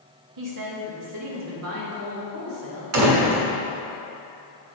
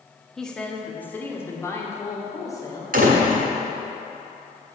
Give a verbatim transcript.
He says that the city has been buying coal wholesale at prices.